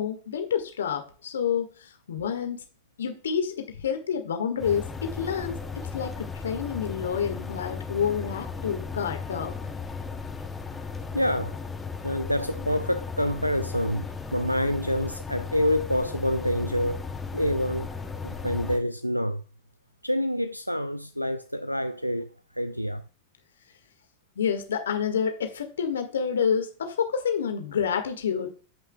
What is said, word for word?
When to stop. So once you teach it healthier boundaries, it learns it's like a training in loyal but overactive guard dog. Yeah, and that's a perfect comparison. Behind just active possible danger, danger, and there is none. Training it sounds like the right i- idea. Yes, the another effective method is uh, focusing on gratitude.